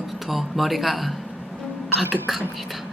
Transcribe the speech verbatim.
부터 머리가 아득합니다.